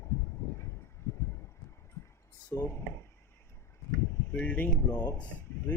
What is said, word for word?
So building blocks